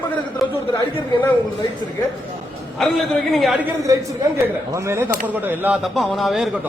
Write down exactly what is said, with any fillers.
ஒருத்தர் அடிக்கிறதுக்கு என்ன உங்களுக்கு ரைட்ஸ் இருக்கு? அறநிலையத்துறைக்கு நீங்க அடிக்கிறதுக்கு ரைட்ஸ் இருக்கான்னு கேக்குறேன். அவன் மேலே தப்பு இருக்கட்டும், எல்லா தப்பும் அவனாவே இருக்கட்டும்.